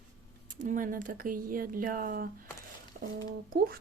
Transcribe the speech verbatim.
У мене такий є для кухні.